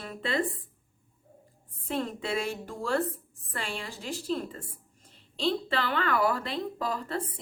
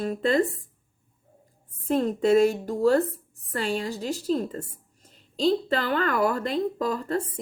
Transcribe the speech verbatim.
distintas? Sim, terei duas senhas distintas. Então, a ordem importa sim.